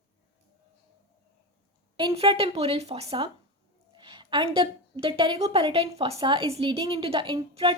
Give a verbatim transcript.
infratemporal fossa, and the, the pterygopalatine fossa is leading into the infra